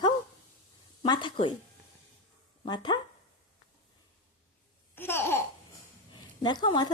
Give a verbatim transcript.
থাও, মাথা কই? মাথা দেখো, মাথা